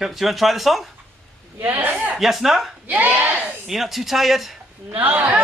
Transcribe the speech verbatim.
Do you want to try the song? Yes. Yes, no? Yes. You're not too tired? No.